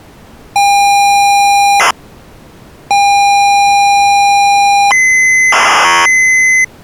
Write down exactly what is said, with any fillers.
(no speech)